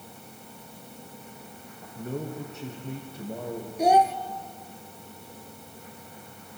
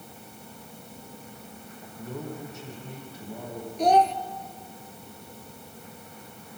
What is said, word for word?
No coaches meet tomorrow.